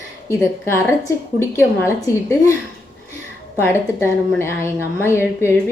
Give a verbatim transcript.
இதை கரைச்சி குடிக்க மலைச்சிக்கிட்டு படுத்துட்டேன். ரொம்ப எங்கள் அம்மா எழுப்பி எழுப்பி